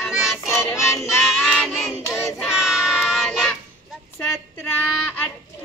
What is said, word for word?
सर्वांना आनंद झाला. सतरा